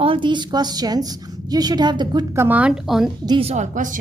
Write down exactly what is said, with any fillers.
all these questions, you should have the good command on these all questions.